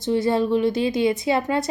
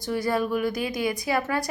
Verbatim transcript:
চুই ঝালগুলো দিয়ে দিয়েছি। আপনারা